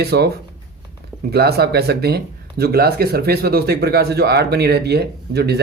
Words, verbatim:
Surface of glass आप कह सकते हैं। जो ग्लास के सरफेस पर दोस्तों एक प्रकार से जो आर्ट बनी रहती है, जो डिजाइन